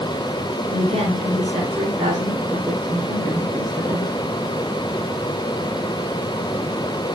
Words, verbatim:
And again, can we set three thousand to fifteen hundred?